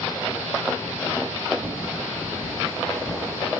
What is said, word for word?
(no speech)